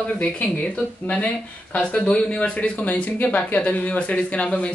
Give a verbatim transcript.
अगर देखेंगे तो मैंने खासकर दो यूनिवर्सिटीज को मेंशन किया, बाकी अदर यूनिवर्सिटीज के नाम पे